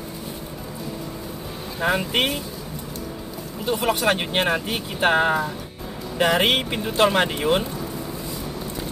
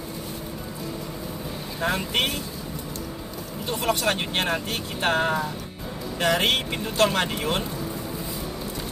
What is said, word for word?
Nanti untuk vlog selanjutnya nanti kita dari pintu tol Madiun